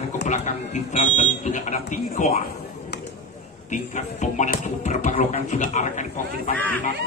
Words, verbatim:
ke belakang Titra tentunya ada Tingkoa. Tingkat pemain super pengelokan sudah arahkan ke depan.